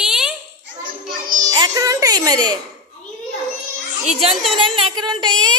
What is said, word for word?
ఎక్కడ ఉంటాయి మరి ఈ జంతువులన్నీ ఎక్కడ ఉంటాయి?